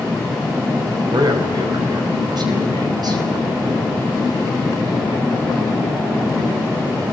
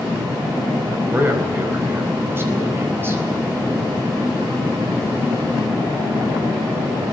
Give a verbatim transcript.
Wherever we are here, let's give thanks.